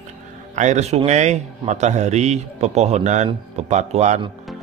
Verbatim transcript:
Air sungai, matahari, pepohonan, bebatuan,